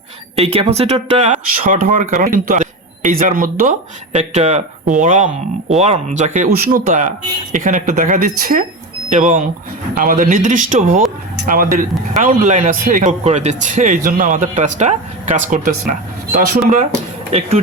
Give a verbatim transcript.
এই ক্যাপাসিটরটা শর্ট হওয়ার কারণে কিন্তু এই যার মধ্যে একটা ওয়ার্ম ওয়ার্ম যাকে উষ্ণতা এখানে একটা দেখা দিচ্ছে এবং আমাদের নির্দিষ্ট ভোল্ট আমাদের গ্রাউন্ড লাইন আছে এখানে করে দিচ্ছে, এই জন্য আমাদের ট্রাসটা কাজ করতেছে না। তো আসলে আমরা একটু